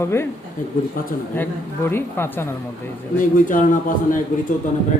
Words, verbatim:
হবে এক বড়ি পাঁচ আনা এক বড়ি পাঁচ আনার মধ্যে এই যে এক বড়ি চার আনা পাঁচ আনা এক বড়ি চৌদ্দ আনা